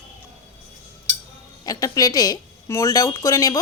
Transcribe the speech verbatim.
একটা প্লেটে mould out করে নেব।